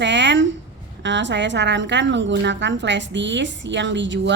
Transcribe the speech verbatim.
Sen, uh, saya sarankan menggunakan flash disk yang dijual